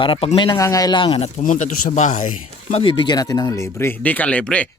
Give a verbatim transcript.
Para pag may nangangailangan at pumunta to sa bahay, mabibigyan natin ng libre. Di ka libre.